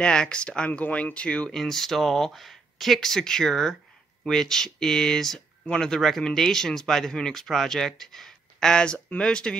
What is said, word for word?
Next, I'm going to install KickSecure, which is one of the recommendations by the Whonix project. As most of you